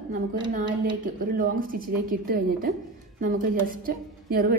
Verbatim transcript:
നമുക്കൊരു നാലിലേക്ക് ഒരു ലോങ് സ്റ്റിച്ചിലേക്ക് ഇട്ട് കഴിഞ്ഞിട്ട് നമുക്ക് ജസ്റ്റ് ഞെറിവ്